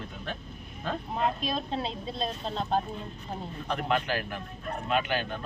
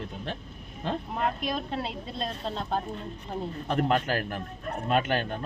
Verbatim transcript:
మాకు ఎవరికన్నా ఇద్దరు ఎవరికన్నా అది మాట్లాడినాను అది మాట్లాడినాను